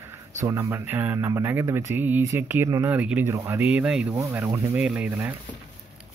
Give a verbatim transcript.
So நம்ம நம்ம நகத்தை வச்சு ஈஸியாக கீறணுன்னா அது கிழிஞ்சிரும். அதே தான் இதுவும், வேறு ஒன்றுமே இல்லை இதில்.